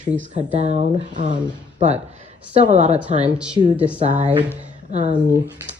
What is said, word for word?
trees cut down, um, but still a lot of time to decide um,